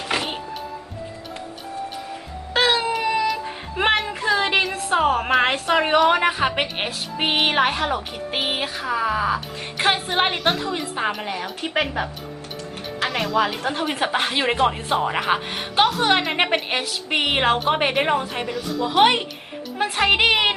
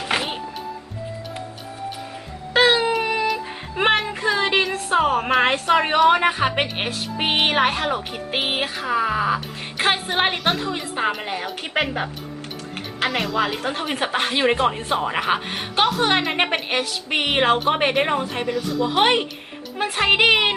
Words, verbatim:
นี่ตึงมันคือดินสอไม้ซอริโอนะคะเป็น เอช บี ลาย Hello Kitty ค่ะเคยซื้อลาย Little Twin Star มาแล้วที่เป็นแบบอันไหนวะ Little Twin Star อยู่ในกล่องดินสอนะคะก็คืออันนั้นเนี่ยเป็น เอช บี แล้วก็เบสได้ลองใช้ไปรู้สึกว่าเฮ้ยมันใช้ดี